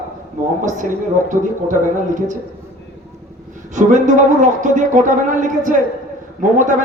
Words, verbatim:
মোহাম্মদ সেলিমের রক্ত দিয়ে কোটা ব্যানার লিখেছে, শুভেন্দু বাবুর রক্ত দিয়ে কোটা ব্যানার লিখেছে, মমতা